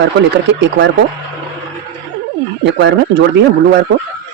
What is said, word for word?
wire को लेकर के एक वायर को एक वायर में जोड़ दिए, ब्लू वायर को